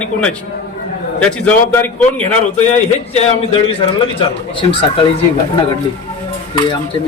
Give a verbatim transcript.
कोणाची त्याची जबाबदारी कोण घेणार होतं हेच आम्ही दळवी सरांना विचारलं. सकाळी जी घटना घडली ते आमच्या